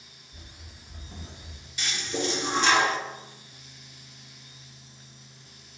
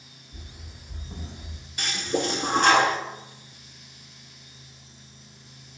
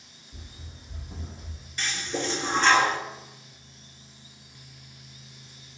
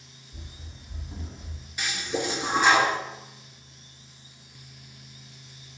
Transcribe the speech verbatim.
(no speech)